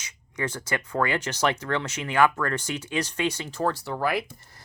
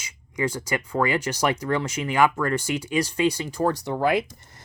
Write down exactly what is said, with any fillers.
Here's a tip for you. Just like the real machine, the operator seat is facing towards the right.